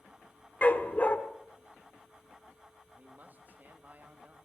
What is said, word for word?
We must stand by our guns.